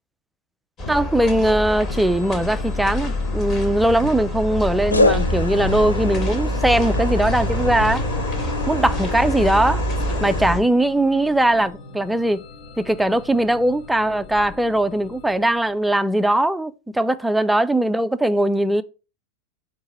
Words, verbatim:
Không, mình ờ, chỉ mở ra khi chán thôi. Ừ, lâu lắm rồi mình không mở lên, mà kiểu như là đôi khi mình muốn xem một cái gì đó đang diễn ra ấy, muốn đọc một cái gì đó mà chả nghĩ nghĩ nghĩ ra là là cái gì, thì kể cả đôi khi mình đang uống cà cà phê rồi thì mình cũng phải đang làm làm gì đó trong cái thời gian đó, chứ mình đâu có thể ngồi nhìn